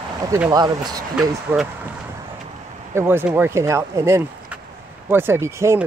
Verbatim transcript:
I think a lot of us days were, it wasn't working out. And then once I became a